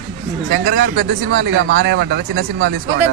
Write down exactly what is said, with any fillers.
శంకర్ గారు పెద్ద సినిమాలు ఇక మానేయమంటారా, చిన్న సినిమాలు తీసుకోవాలి?